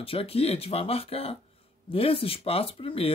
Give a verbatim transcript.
Aqui a gente vai marcar nesse espaço primeiro.